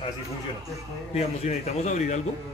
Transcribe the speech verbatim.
Así funciona. Digamos, si necesitamos abrir algo,